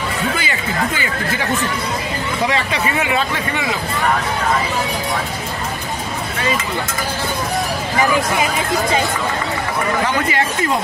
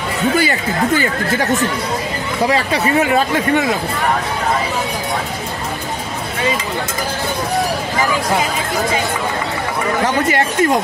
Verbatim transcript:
দুটোই অ্যাক্টিভ, দুটোই অ্যাক্টিভ, যেটা খুশি। তবে একটা ফিমেল রাখলে ফিমেল রাখো। হ্যাঁ বলছি অ্যাক্টিভ হবে।